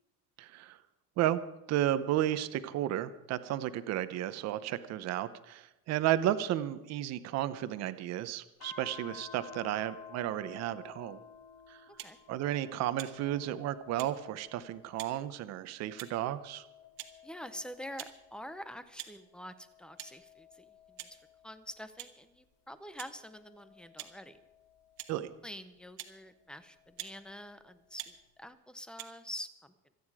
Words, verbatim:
Well, the bully stakeholder, that sounds like a good idea, so I'll check those out. And I'd love some easy Kong filling ideas, especially with stuff that I might already have at home. Okay. Are there any common foods that work well for stuffing Kongs and are safe for dogs? Yeah, so there are actually lots of dog safe foods that you can use for Kong stuffing, and you probably have some of them on hand already. Really? Plain yogurt, mashed banana, unsweetened applesauce, pumpkin